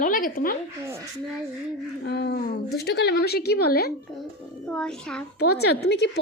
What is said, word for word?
ভালো লাগে তোমার? দুষ্ট করলে মানুষে কি বলে? পচা। তুমি কি